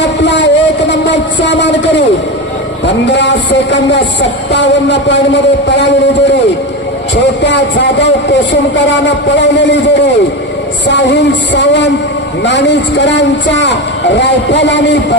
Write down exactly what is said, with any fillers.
आपला एक नंबरचा मानकरी पंधरा सेकंद सत्तावन्न पॉईंट मध्ये पळालेली जोडी, छोट्या जाधव कोसुमकरांना पळवलेली जोडी, साहिल सावंत नाणीजकरांचा रायफल आणि